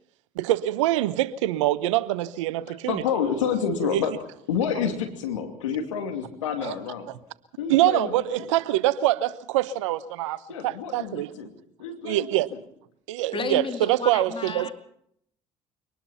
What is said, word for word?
Because if we're in victim mode, you're not going to see an opportunity. But, sorry to interrupt, but what is victim mode? Because you're throwing this banner around. No, no, but it, tackle it. That's what. That's the question I was going to ask you. Yeah, Ta tackle it. Yeah, yeah, yeah, yeah. So that's why I was saying.